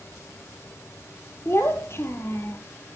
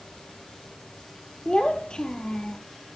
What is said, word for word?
Your turn.